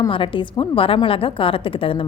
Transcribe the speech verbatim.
அரை டீஸ்பூன் வரமிளகா காரத்துக்கு தகுந்த